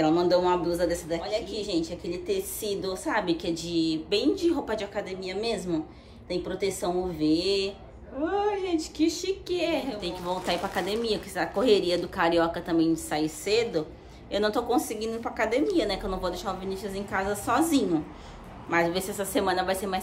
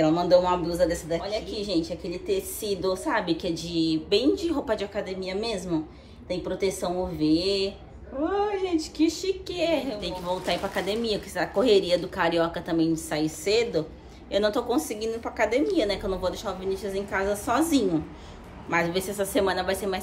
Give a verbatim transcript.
Ela mandou uma blusa dessa daqui. Olha aqui, gente, aquele tecido, sabe? Que é de bem de roupa de academia mesmo. Tem proteção U V. Ai, gente, que chiqueiro. Tem que voltar a ir pra academia, porque essa correria do carioca também de sair cedo, eu não tô conseguindo ir pra academia, né? Que eu não vou deixar o Vinícius em casa sozinho. Mas vou ver se essa semana vai ser mais